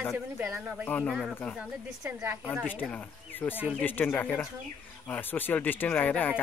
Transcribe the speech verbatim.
मान्छे पनि भेला नभइकन डिस्टेन्स राखेर डिस्टेन्स सोशल डिस्टेन्स राखेर सोशल डिस्टेन्स राखेर